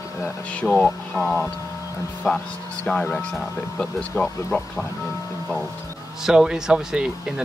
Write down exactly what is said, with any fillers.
uh, a short, hard and fast sky race out of it, but that's got the rock climbing in, involved. So it's obviously in the